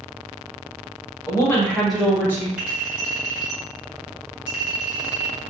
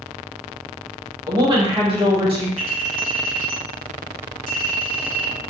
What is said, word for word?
A woman handed over to